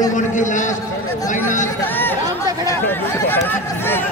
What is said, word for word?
last final